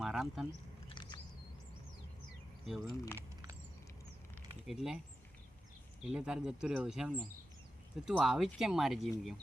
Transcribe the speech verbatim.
મારામ તને એવું એમ ને એટલે એટલે તારે જતું રહેવું છે એમ ને તો તું આવી જ કેમ મારી જિંદગીમાં